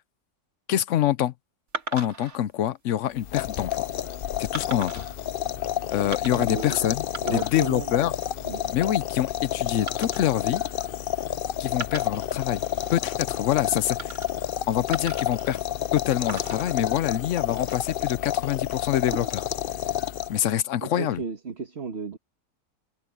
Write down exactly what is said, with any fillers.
Qu'est-ce qu'on entend? On entend comme quoi il y aura une perte d'emploi. C'est tout ce qu'on entend. Euh, il y aura des personnes, des développeurs, mais oui, qui ont étudié toute leur vie, qui vont perdre leur travail. Peut-être, voilà, ça, ça, on va pas dire qu'ils vont perdre totalement leur travail, mais voilà, l'I A va remplacer plus de quatre-vingt-dix pour cent des développeurs. Mais ça reste C'est vrai incroyable. que c'est une question de,